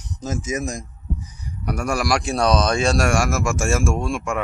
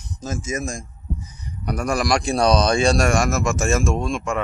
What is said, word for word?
No entienden. Mandando a la máquina, ahí andan, andan batallando uno para